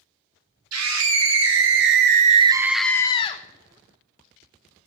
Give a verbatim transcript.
(no speech)